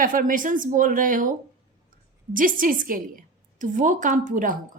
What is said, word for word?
Affirmations बोल रहे हो जिस चीज़ के लिए, तो वो काम पूरा होगा।